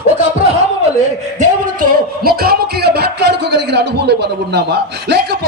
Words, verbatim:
ఒక అబ్రహాము వలె దేవునితో ముఖాముఖిగా మాట్లాడుకోగలిగిన అనుభవంలో మనం ఉన్నామా? లేకపోతే